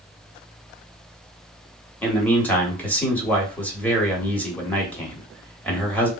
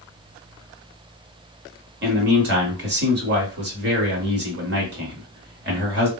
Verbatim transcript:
In the meantime, Cassim's wife was very uneasy when night came, and her husband